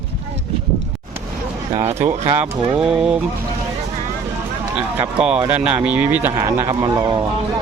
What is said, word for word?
สาธุครับผมครับก็ด้านหน้ามีพิพิธภัณฑ์นะครับมารอ